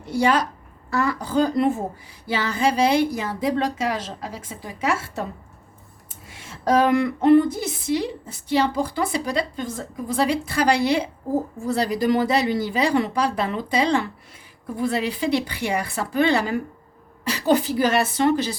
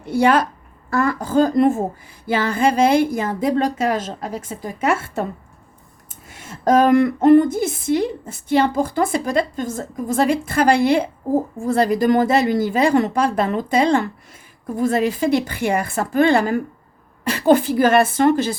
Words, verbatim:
il y a un renouveau, il y a un réveil, il y a un déblocage avec cette carte. Euh, on nous dit ici, ce qui est important, c'est peut-être que vous, que vous avez travaillé ou vous avez demandé à l'univers, on nous parle d'un autel, que vous avez fait des prières. C'est un peu la même configuration que j'ai